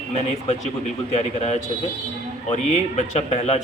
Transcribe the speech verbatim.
मैंने इस बच्चे को बिल्कुल तैयारी कराया अच्छे से और ये बच्चा पहला